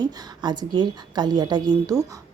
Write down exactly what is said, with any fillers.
আজকের কালিয়াটা কিন্তু